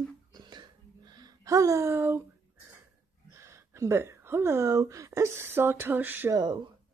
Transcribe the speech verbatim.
Hello. But hello, it's Sata Show.